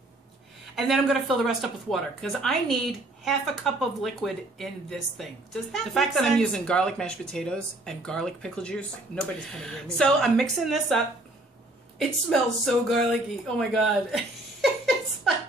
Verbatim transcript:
And then I'm going to fill the rest up with water because I need half a cup of liquid in this thing. Does that The fact sense? that I'm using garlic mashed potatoes and garlic pickle juice, nobody's coming near me. So I'm mixing this up. It smells so garlicky. Oh my God. It's like